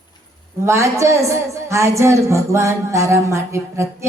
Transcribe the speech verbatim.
વાચસ હાજર ભગવાન તારા માટે પ્રત્યક્ષ